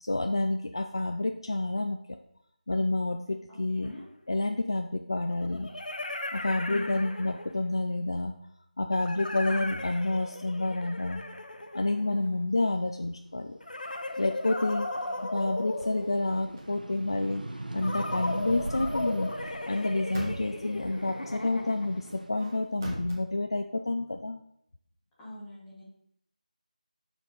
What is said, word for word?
So, దానికి ఆ fabric చాలా ముఖ్యం. మనం మా ఔట్‌ఫిట్‌కి ఎలాంటి ఫ్యాబ్రిక్ వాడాలి? ఆ ఫ్యాబ్రిక్ దానికి నప్పుతుందా లేదా? ఆ ఫ్యాబ్రిక్ వల్ల దానికి అందం వస్తుందా రాదా? అనేది మనం ముందే ఆలోచించుకోవాలి. లేకపోతే ఫ్యాబ్రిక్ సరిగ్గా రాకపోతే మళ్ళీ అంత టైం వేస్ట్ అవుతుంది. అంత డిజైన్ చేసి అంత అప్‌సెట్ అవుతాము, డిసప్పాయింట్ అవుతాము, డీమోటివేట్ అయిపోతాం కదా! అవునండి. ని